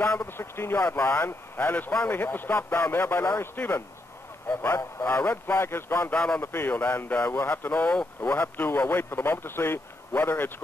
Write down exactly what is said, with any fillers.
down to the sixteen-yard line and is finally hit and stopped down there by Larry Stevens. But our red flag has gone down on the field, and uh, we'll have to know, we'll have to uh, wait for the moment to see whether it's